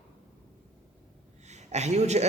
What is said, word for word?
A huge